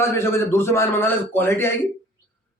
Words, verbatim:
दूसरे माल मंगा ले तो क्वालिटी आएगी।